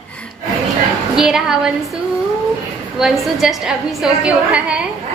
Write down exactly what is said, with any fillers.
ये रहा वंशु। वंशु जस्ट अभी सो के उठा है।